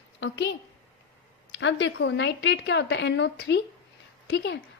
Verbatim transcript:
okay, अब देखो nitrate क्या होता है, एन ओ थ्री, ठीक है,